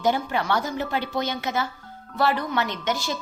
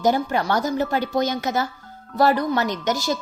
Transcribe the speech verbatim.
ఇద్దరం ప్రమాదంలో పడిపోయాం కదా. వాడు మనిద్దరి శక్తి